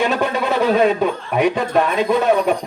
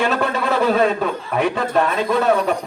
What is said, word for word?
చిన్న పంట కూడా కొనసాగిద్దు. అయితే దానికి కూడా ఒక